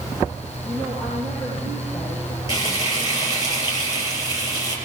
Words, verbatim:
No, I never do that.